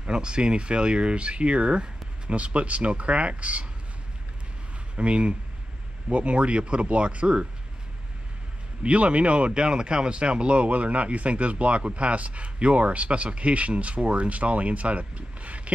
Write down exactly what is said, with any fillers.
I don't see any failures here. No splits, no cracks. I mean, what more do you put a block through? You let me know down in the comments down below whether or not you think this block would pass your specifications for installing inside a